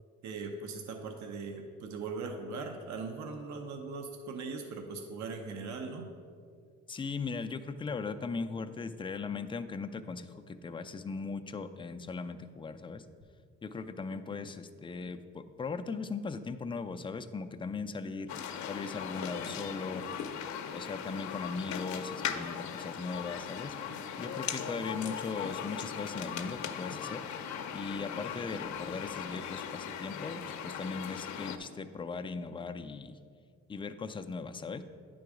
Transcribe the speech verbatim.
eh, pues esta parte de, pues de volver a jugar, a lo mejor no, no, no con ellos, pero pues jugar en general, ¿no? Sí, mira, yo creo que la verdad también jugar te distrae la mente, aunque no te aconsejo que te bases mucho en solamente jugar, ¿sabes? Yo creo que también puedes, este, po- probar tal vez un pasatiempo nuevo, ¿sabes? Como que también salir tal vez a algún lado solo, o sea, también con amigos, experimentar cosas nuevas, ¿sabes? Yo creo que todavía hay muchos, muchas cosas en el mundo que puedes hacer. Y aparte de recordar esos viejos pasatiempos, pues también es el chiste de probar, innovar y, y ver cosas nuevas, ¿sabes?